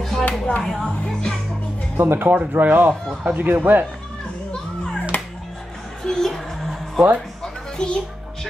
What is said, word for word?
Car to dry off. It's on the car to dry off. How'd you get it wet? Tea. What? Tea.